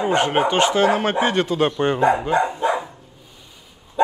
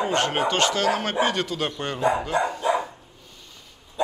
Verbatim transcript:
Обнаружили то, что я на мопеде туда повернул, да?